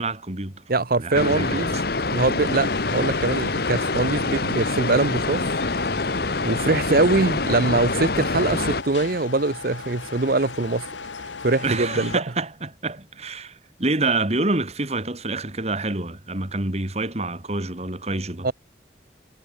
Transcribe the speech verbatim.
على الكمبيوتر لا حرفيا وان بيس هو بي... لا اقول لك كمان كاس وان بيس بيرسم بقلم رصاص وفرحت قوي لما وصلت الحلقه ستمية وبداوا يستخدموا قلم فلوماستر فرحت جدا بقى ليه ده بيقولوا ان في فايتات في الاخر كده حلوه لما كان بيفايت مع كايجو ده ولا كايجو ده